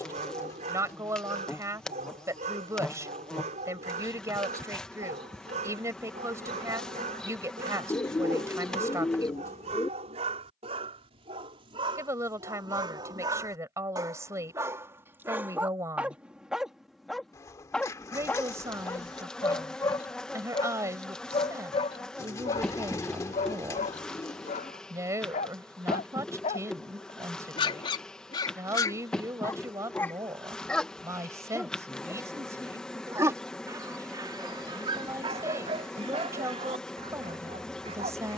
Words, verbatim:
not go along path, but through bush, than for you to gallop straight through. Even if they close to path, you get past before they time to stop you. Give a little time longer to make sure that all are asleep. Then we go on. Rachel sighed for fun, and her eyes looked sad. Will you retain any tin? No, not much tin, answered Rachel. But I'll leave you what you want more. My sense of decency. What shall I say? Little Kelvin followed her with a sad